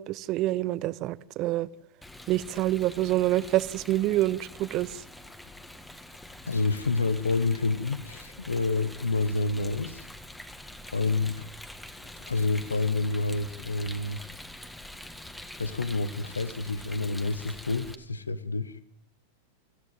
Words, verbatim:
bist du eher jemand, der sagt, äh, nee, ich zahle lieber für so ein festes Menü und gut ist? Also ich finde halt ohne Kunden äh, immer sehr geil. Ähm, also vor allem, wenn du halt ähm, das gucken, warum das Preis ist, immer der nächste Punkt ist nicht für dich.